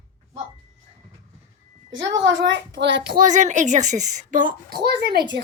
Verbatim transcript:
Bon, je vous rejoins pour le troisième exercice. Bon, troisième exercice.